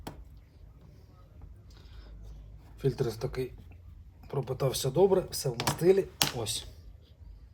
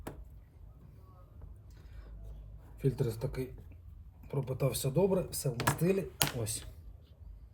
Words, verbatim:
Фільтр такий пропитався добре, все в мастилі. Ось.